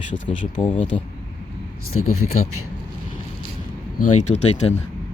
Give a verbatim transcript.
W środku, że połowa to z tego wykapie. No i tutaj ten